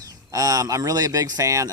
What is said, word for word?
Um, I'm really a big fan